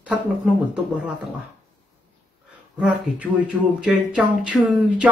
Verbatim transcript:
thắt nó không một tôm bò ra tầng à ra thì chui chui trên trong chư